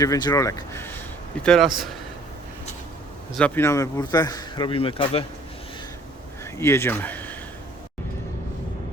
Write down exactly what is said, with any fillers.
dziewięć rolek. I teraz zapinamy burtę, robimy kawę i jedziemy.